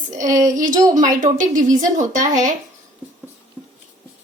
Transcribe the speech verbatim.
ये जो mitotic division होता है